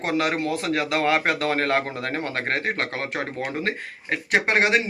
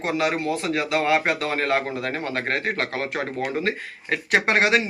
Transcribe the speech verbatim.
కొన్నారు మోసం చేద్దాం ఆపేద్దాం అనేలాగా ఉండదండి. మన దగ్గర అయితే ఇట్లా కలర్ చార్ట్ బాగుంటుంది. చెప్పాను కదండి